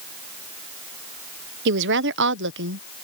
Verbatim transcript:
He was rather odd-looking,